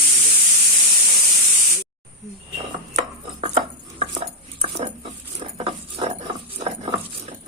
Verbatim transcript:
(no speech)